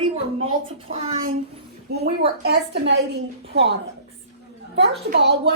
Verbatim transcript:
We were multiplying when we were estimating products. First of all, what